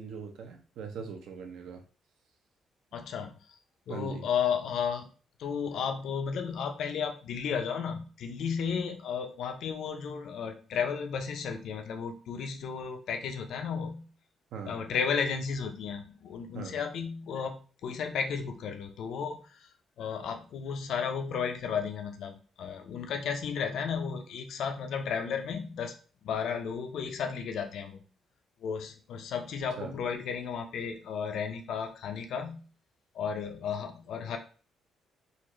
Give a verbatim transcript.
जो होता है वैसा सोच रहा हूँ करने का। अच्छा। तो हाँ जी। आ, आ, तो आप मतलब आप पहले आप दिल्ली आ जाओ ना। दिल्ली से आ, वहाँ पे वो जो ट्रैवल बसेस चलती है, मतलब वो टूरिस्ट जो पैकेज होता है ना, हाँ वो ट्रैवल एजेंसीज होती हैं। उन उनसे हाँ। आप ही को- आप कोई सा पैकेज बुक कर लो तो वो अ, आपको वो सारा वो प्रोवाइड करवा देंगे। मतलब अ, उनका क्या सीन रहता है ना, वो एक साथ मतलब ट्रैवलर में दस बारह लोगों को एक साथ लेके जाते हैं वो वो स- और सब चीज़ आपको अच्छा। प्रोवाइड करेंगे वहाँ पे, अ, रहने का, खाने का, और अ, और हर